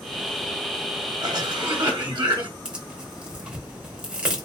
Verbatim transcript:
(no speech)